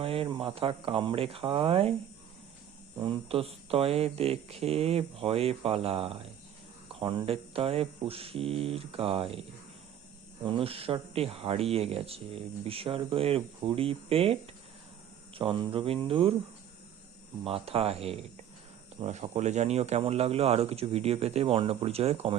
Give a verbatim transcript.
এর মাথা কামড়ে খায়, অন্তস্তয়ে দেখে ভয়ে পালায়, খণ্ডের তয়ে পুষির গায়ে, অনুস্বরটি হারিয়ে গেছে, বিসর্গের ভুঁড়ি পেট, চন্দ্রবিন্দুর মাথা হেড। তোমরা সকলে জানিও কেমন লাগলো। আরো কিছু ভিডিও পেতে বর্ণপরিচয়ে কমেন্ট